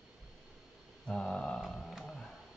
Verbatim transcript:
uh